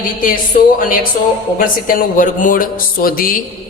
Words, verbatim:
રીતે સો અને એકસો ઓગણસિત્તેર નું વર્ગમૂળ શોધી